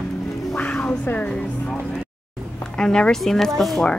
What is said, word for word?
Wowzers. I've never seen this before.